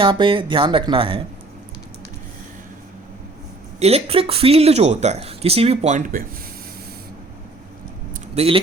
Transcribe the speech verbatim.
यहाँ पे ध्यान रखना है, इलेक्ट्रिक फील्ड जो होता है किसी भी पॉइंट पे, द